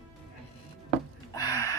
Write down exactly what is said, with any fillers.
(no speech)